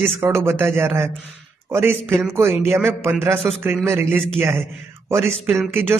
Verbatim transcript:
पच्चीस करोड़ बताया जा रहा है। और इस फिल्म को इंडिया में पंद्रह सौ स्क्रीन में रिलीज किया है। और इस फिल्म की जो